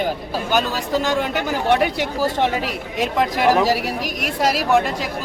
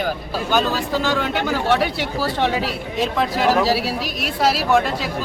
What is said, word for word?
వాళ్ళు వస్తున్నారు అంటే మన బార్డర్ చెక్ పోస్ట్ ఆల్రెడీ ఏర్పాటు చేయడం జరిగింది. ఈసారి బార్డర్ చెక్